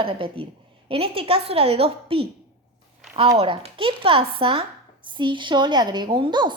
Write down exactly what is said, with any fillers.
a repetir. En este caso era de dos pi. Ahora, ¿qué pasa si yo le agrego un dos?